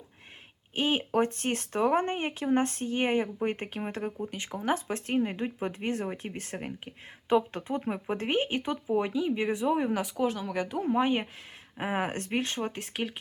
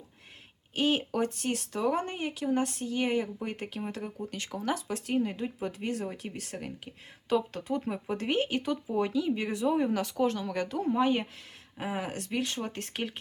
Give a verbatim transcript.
І оці сторони, які у нас є, якби такими трикутничком, у нас постійно йдуть по дві золоті бісеринки. Тобто тут ми по дві, і тут по одній бірюзовій у нас в кожному ряду має е, збільшуватись кількість